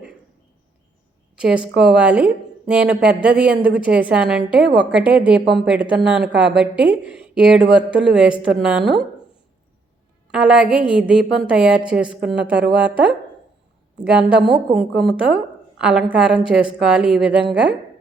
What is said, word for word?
చేసుకోవాలి. నేను పెద్దది ఎందుకు చేశానంటే ఒక్కటే దీపం పెడుతున్నాను కాబట్టి ఏడు వత్తులు వేస్తున్నాను. అలాగే ఈ దీపం తయారు చేసుకున్న తరువాత గంధము కుంకుమతో అలంకారం చేసుకోవాలి. ఈ విధంగా